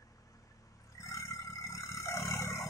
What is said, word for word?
(no speech)